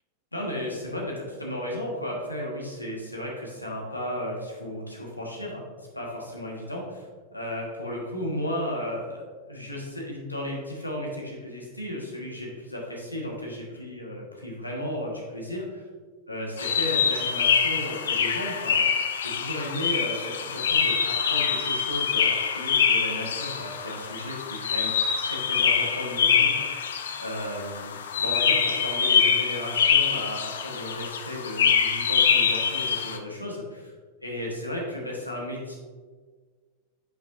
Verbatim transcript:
Non, mais c'est vrai, bah, tu as totalement raison, quoi. Après, oui, c'est c'est vrai que c'est un pas, heu, qu'il faut qu'il faut franchir. C'est pas forcément évident. Heu, pour le coup, moi, heu, je sais dans les différents métiers que j'ai pu tester, heu, celui que j'ai le plus apprécié, dans lequel j'ai pris, heu, pris vraiment, heu, du plaisir, heu, c'était de l'animation auprès des jeunes. Enfin, j'ai toujours aimé, heu, cette sensation d'apprendre quelque chose de particulier sur l'animation. Bah, c'est un sujet qui est quand même très, très important de nos jours. Hem, bon, on va dire pour former les jeunes générations à apprendre le respect de du vivant, de l'ouverture et ce genre de choses et c'est vrai que, bah, c'est un métier